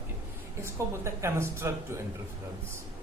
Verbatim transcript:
इसको बोलते हैं कंस्ट्रक्टिव इंटरफेरेंस।